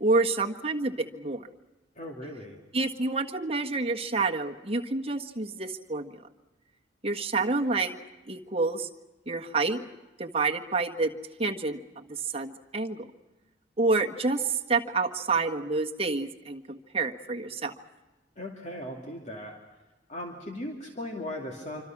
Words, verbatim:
or sometimes a bit more. Oh, really? If you want to measure your shadow, you can just use this formula. Your shadow length equals your height divided by the tangent of the sun's angle. Or just step outside on those days and compare it for yourself. Okay, I'll do that. Um, could you explain why the sun